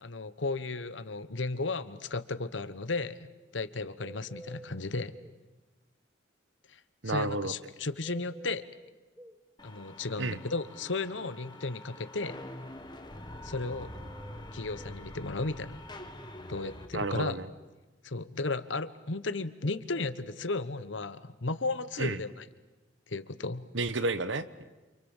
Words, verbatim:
あの、こういう、あの、言語はもう使ったことあるので、大体わかりますみたいな感じで、そういうなんか職なるほどね。職種によって、あの、違うんだけうん。ど、そういうのをリンクトインにかけて、それを企業さんに見てもらうみたいなことをやってなるほどね。るから、そう。だから、ある、本当にリンクトインやっててすごい思うのは、魔法のツールではうん。ないっていうこと。リンクドインがね。